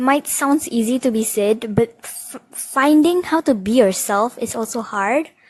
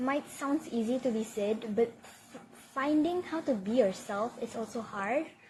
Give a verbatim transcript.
might sound easy to be said, but f- finding how to be yourself is also hard.